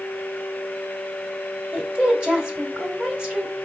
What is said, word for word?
It did, Jasper. Go right straight.